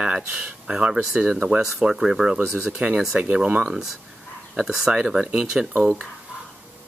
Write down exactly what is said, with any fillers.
batch I harvested in the West Fork River of Azusa Canyon San Gabriel Mountains at the site of an ancient oak